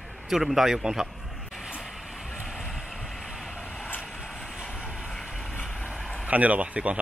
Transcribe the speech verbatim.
就这么大一个广场。看见了吧？这广场。